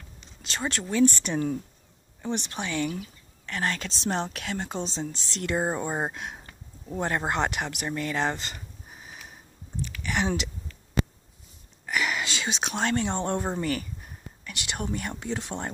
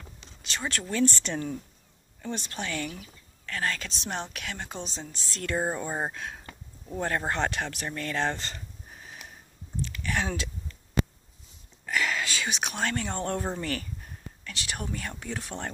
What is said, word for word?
George Winston was playing, and I could smell chemicals and cedar or whatever hot tubs are made of. And she was climbing all over me, and she told me how beautiful I was.